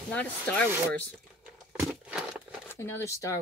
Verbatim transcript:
Not a Star Wars. Another Star Wars.